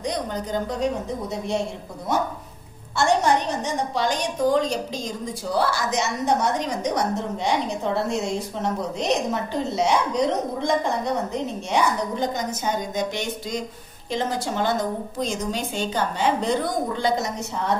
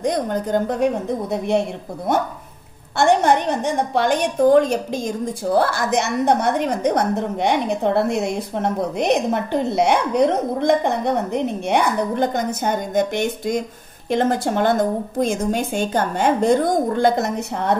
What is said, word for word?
இது உங்களுக்கு ரொம்பவே வந்து உதவியாக இருக்கும். அதே மாதிரி வந்து அந்த பழைய தோல் எப்படி இருந்துச்சோ அது அந்த மாதிரி வந்து வந்துருங்க நீங்கள் தொடர்ந்து இதை யூஸ் பண்ணும்போது. இது மட்டும் இல்லை, வெறும் உருளைக்கிழங்கை வந்து நீங்கள் அந்த உருளைக்கிழங்கு சாறு, இந்த பேஸ்ட்டு, எலுமிச்சம்பழம், அந்த உப்பு எதுவுமே சேர்க்காம வெறும் உருளைக்கிழங்கு சாறு